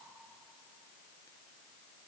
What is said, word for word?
(no speech)